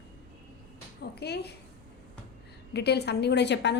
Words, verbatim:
Okay, details అన్నీ కూడా చెప్పాను.